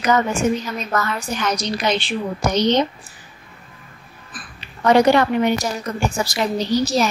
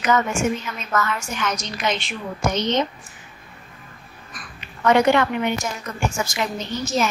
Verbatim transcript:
का वैसे भी हमें बाहर से हाइजीन का इशू होता ही है। और अगर आपने मेरे चैनल को अभी तक सब्सक्राइब नहीं किया है